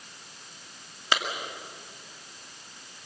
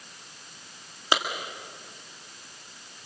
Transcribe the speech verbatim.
(no speech)